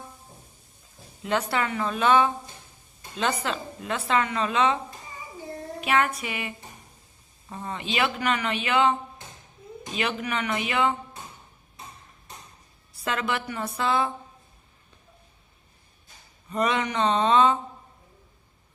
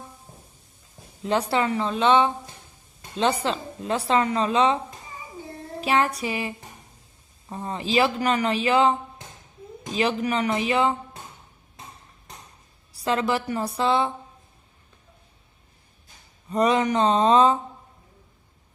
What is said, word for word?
લસણનો લ, લસણ લસણનો લ ક્યાં છે? યજ્ઞનો ય, યજ્ઞનો ય, શરબતનો સ, હળનો હ,